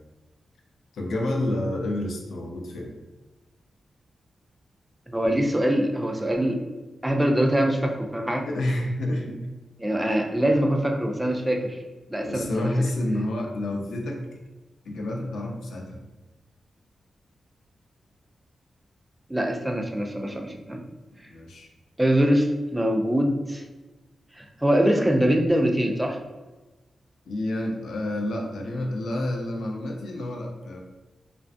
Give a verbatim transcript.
طب جبل آه، ايفرست موجود فين؟ هو ليه سؤال هو سؤال اهبل دلوقتي، انا مش فاكره، فاهم حاجه؟ يعني أنا لازم اكون فاكره بس انا مش فاكر. لا استنى بس انا استنى بحس استنى. ان هو لو اديتك اجابات هتعرفه ساعتها. لا استنى استنى استنى استنى, استنى. ماشي. ايفرست موجود. هو ايفرست كان ما بين دولتين صح؟ يعني آه لا تقريبا، لا، اللي معلوماتي ان هو لا.